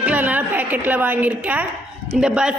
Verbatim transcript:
நான் பேக்கெட்டில் வாங்கியிருக்கேன். இந்த பஸ்